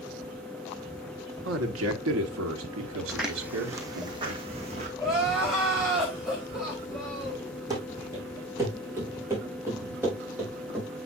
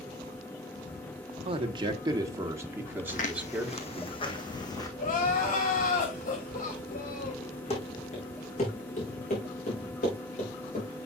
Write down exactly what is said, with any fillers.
Well, it objected at first because of the scarcity.